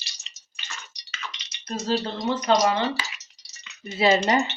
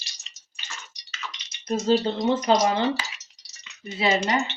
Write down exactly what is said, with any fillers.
kızdırdığımız tavanın üzerine